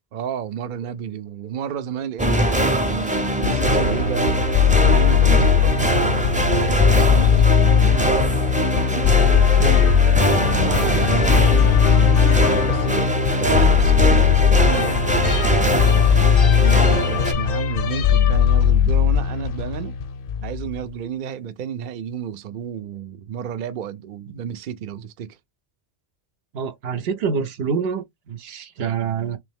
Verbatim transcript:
اه، ومره نابولي، ومره زمان الانتر اسمها ايه بقى؟ بس كده اتفقنا اسمها ايه؟ خلاص معاهم، وممكن فعلا ياخدوا البطوله. وانا انا بامانه عايزهم ياخدوا، لان ده هيبقى تاني نهائي ليهم يوصلوه. مره لعبوا قد- قدام السيتي لو تفتكر. اه، على فكرة برشلونة مش